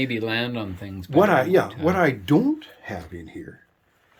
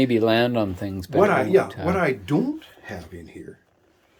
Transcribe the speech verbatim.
maybe land on things. What I yeah, what I don't have in here